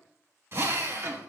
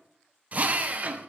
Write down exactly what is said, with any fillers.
(no speech)